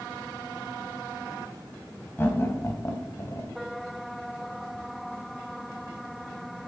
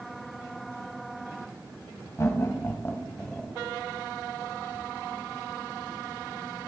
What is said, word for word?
(no speech)